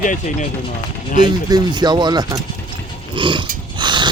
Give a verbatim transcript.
ပြည့်ချိန်နဲ့ဆိုတော့တင်းတင်းဆရာဘောလား